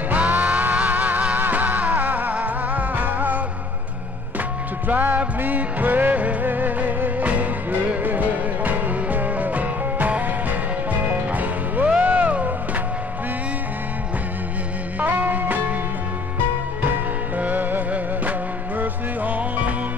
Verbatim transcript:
out to drive me crazy. Whoa, please have mercy on